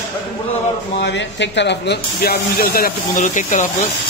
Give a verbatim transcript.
Bakın burada da var mavi, tek taraflı. Bir abimize özel yaptık bunları, tek taraflı.